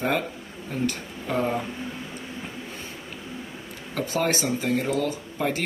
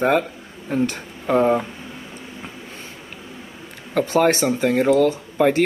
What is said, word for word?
that and uh, apply something, it'll by default